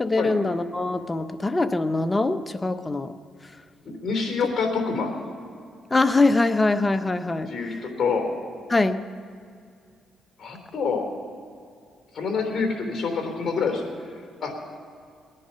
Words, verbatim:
出るんだなと思って、誰だっけな、七尾違うかな。西岡徳馬あ、はいはいはいはいはいはってい。いう人と、はい。あと、真田広之と西岡徳馬ぐらいでしたね。あ、